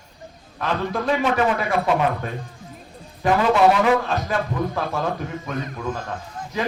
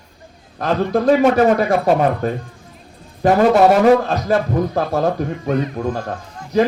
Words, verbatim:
अजून तर लई मोठ्या मोठ्या गप्पा मारतोय. त्यामुळे बाबांनो असल्या भूलतापाला तुम्ही बळी पडू नका.